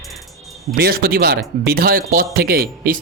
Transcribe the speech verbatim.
বৃহস্পতিবার বিধায়ক পদ থেকে